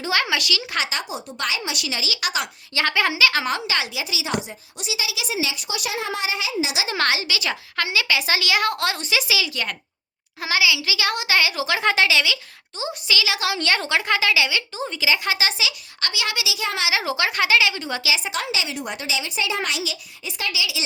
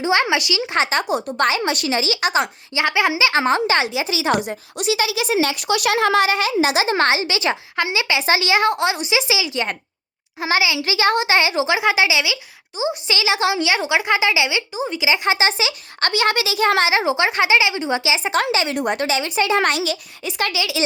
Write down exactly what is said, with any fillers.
Do I machine खाता को, तो बाय मशीनरी अकाउंट, यहाँ पे हमने अमाउंट डाल दिया थ्री थाउजेंड। उसी तरीके से नेक्स्ट क्वेश्चन हमारा है नगद माल बेचा, हमने पैसा लिया है और उसे सेल किया है। हमारा एंट्री क्या होता है, रोकड़ खाता डेबिट टू सेल अकाउंट या रोकड़ खाता डेबिट टू विक्रय खाता से। अब यहाँ पे देखिए हमारा रोकड़ खाता डेबिट हुआ, कैश अकाउंट डेबिट हुआ, तो डेबिट साइड हम आएंगे, इसका डेट